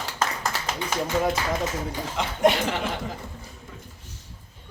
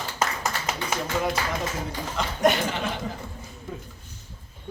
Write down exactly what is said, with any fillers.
செம்பராஜ் காதை கொண்டு